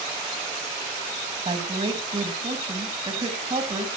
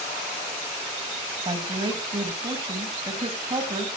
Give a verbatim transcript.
By great good fortune, the cook helper